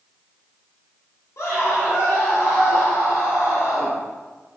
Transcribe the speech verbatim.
(no speech)